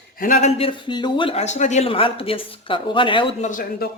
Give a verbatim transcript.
هنا غندير في الاول عشرة ديال المعالق ديال السكر وغنعاود نرجع ندوق